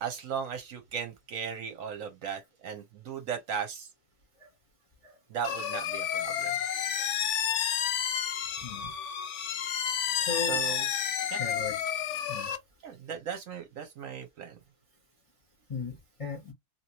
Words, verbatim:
as long as you can carry all of that and do the task, that would not be a problem. So, so yeah. Yeah, yeah, that, that's my that's my plan. Mm. And